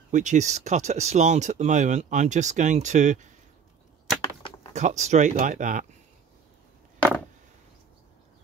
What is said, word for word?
which is cut at a slant at the moment, I'm just going to cut straight like that.